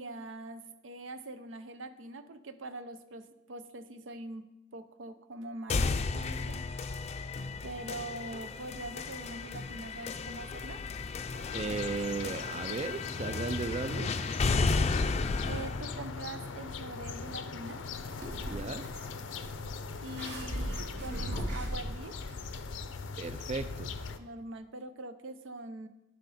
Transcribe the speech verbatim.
Eh, hacer una gelatina porque para los postres sí soy un poco como mala, pero podrías hacer una gelatina, ¿sabes cómo hacerla? Eh, a ver, a grandes rasgos. Eh, tú compras el sobre de gelatina Ya, y pones agua a hervir perfecto. normal, pero creo que son